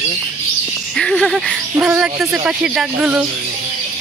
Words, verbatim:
ভালো লাগতেছে পাখির ডাকগুলো।